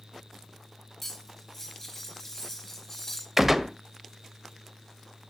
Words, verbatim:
(no speech)